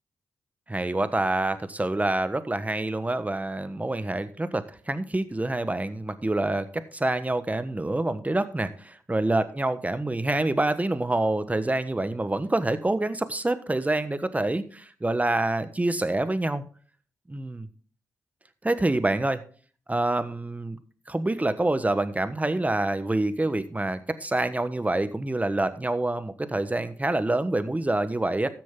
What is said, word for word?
Hay quá ta! Thực sự là rất là hay luôn á, và mối quan hệ rất là khăng khít giữa hai bạn, mặc dù là cách xa nhau cả nửa vòng trái đất nè, rồi lệch nhau cả mười hai mười ba tiếng đồng hồ thời gian như vậy, nhưng mà vẫn có thể cố gắng sắp xếp thời gian để có thể, gọi là, chia sẻ với nhau. Ừm. Thế thì bạn ơi, ờm, không biết là có bao giờ bạn cảm thấy là vì cái việc mà cách xa nhau như vậy, cũng như là lệch nhau, ơ, một cái thời gian khá là lớn về múi giờ như vậy á